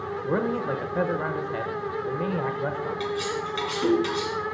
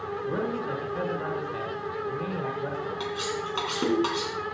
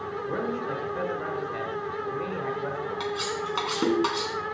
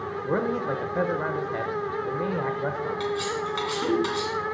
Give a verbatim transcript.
Run me like a feather round his head, the maniac left him.